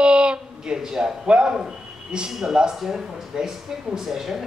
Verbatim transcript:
Good job. Well, this is the last unit for today's speaking session.